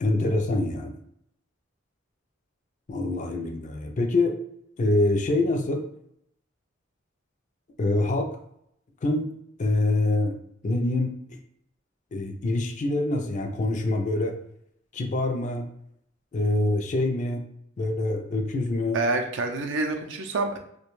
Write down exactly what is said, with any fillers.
Enteresan yani. Vallahi billahi. Peki e, şey nasıl? E, halkın e, ne diyeyim e, ilişkileri nasıl? Yani konuşma böyle kibar mı? E, şey mi? Böyle öküz mü? Eğer kendi diliyle konuşursam